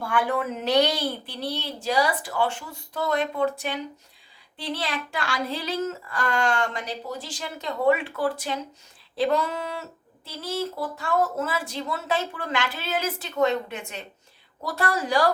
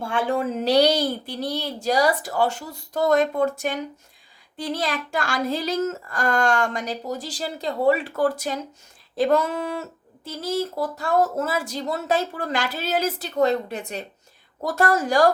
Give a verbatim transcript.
ভালো নেই, তিনি জাস্ট অসুস্থ হয়ে পড়ছেন, তিনি একটা আনহিলিং মানে পজিশনকে হোল্ড করছেন এবং তিনি কোথাও ওনার জীবনটাই পুরো ম্যাটেরিয়ালিস্টিক হয়ে উঠেছে, কোথাও লাভ